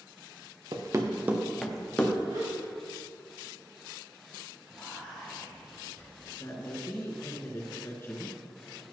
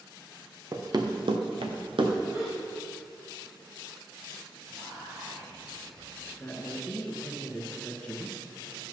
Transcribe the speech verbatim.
Nah, nanti kita bisa